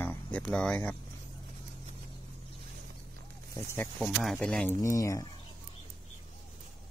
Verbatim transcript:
เรียบร้อยครับไฟแช็กผมหายไปไหนเนี่ย